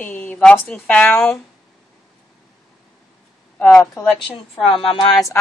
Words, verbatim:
the Lost and Found uh, collection from My Mind's